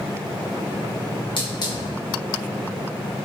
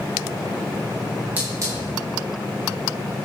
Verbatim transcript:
(no speech)